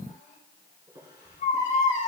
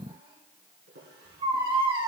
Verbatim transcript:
(no speech)